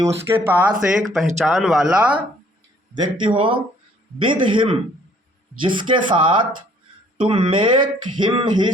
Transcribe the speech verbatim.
उसके पास एक पहचान वाला व्यक्ति हो। विद हिम, जिसके साथ, टू मेक हिम हिज